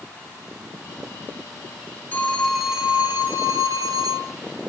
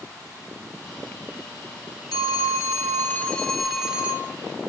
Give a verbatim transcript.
(no speech)